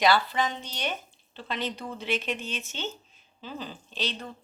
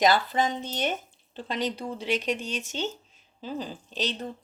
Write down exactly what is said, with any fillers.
জাফরান দিয়ে একটুখানি দুধ রেখে দিয়েছি। হুম এই দুধ